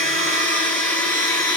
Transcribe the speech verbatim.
(no speech)